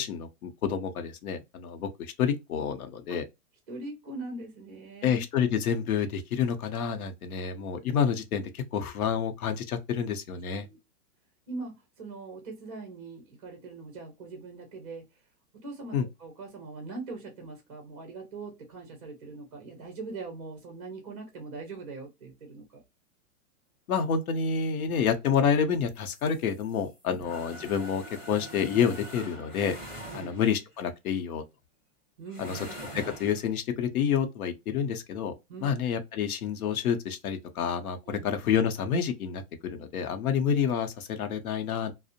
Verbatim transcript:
しんの、うん、子供がですね、あの、僕一人っ子なのあ、で、一人っ子なんですええ、ね。一人で全部できるのかななんてね、もう今の時点で結構不安を感じちゃってるんですよね。今、そのお手伝いに行かれてるのも、じゃあご自分だけで、お父様うん。とかお母様は何ておっしゃってますか？もうありがとうって感謝されてるのか、いや大丈夫だよ、もうそんなに来なくても大丈夫だよって言ってるのか。まあ、ほんとにね、やってもらえる分には助かるけれども、あの、自分も結婚して家を出ているので、あの、無理してこなくていいよと。うん、あの、そっちの生活を優先にしてくれていいよとは言ってるんですけど、うん。まあね、やっぱり心臓手術したりとか、まあ、これから冬の寒い時期になってくるので、あんまり無理はさせられないな